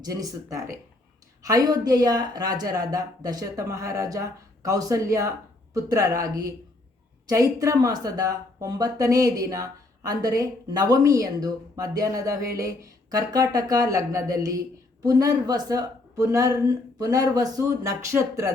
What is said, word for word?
ಜನಿಸುತ್ತಾರೆ. ಅಯೋಧ್ಯೆಯ ರಾಜರಾದ ದಶರಥ ಮಹಾರಾಜ ಕೌಸಲ್ಯ ಪುತ್ರರಾಗಿ ಚೈತ್ರ ಮಾಸದ ಒಂಬತ್ತನೇ ದಿನ ಅಂದರೆ ನವಮಿಯಂದು ಮಧ್ಯಾಹ್ನದ ವೇಳೆ ಕರ್ಕಾಟಕ ಲಗ್ನದಲ್ಲಿ ಪುನರ್ವಸ ಪುನರ್ ಪುನರ್ವಸು ನಕ್ಷತ್ರದ